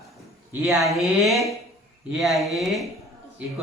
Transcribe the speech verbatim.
ही आहे ही आहे